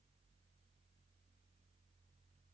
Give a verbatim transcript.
(no speech)